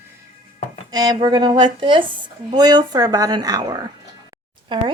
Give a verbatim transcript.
And we're going to let this boil for about an hour. All right.